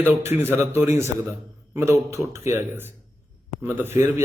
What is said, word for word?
ਤਾਂ ਉੱਠ ਹੀ ਨਹੀਂ ਸਕਦਾ, ਤੁਰ ਹੀ ਨਹੀਂ ਸਕਦਾ। ਮੈਂ ਤਾਂ ਉੱਠ ਉੱਠ ਕੇ ਆ ਗਿਆ ਸੀ। ਮੈਂ ਤਾਂ ਫਿਰ ਵੀ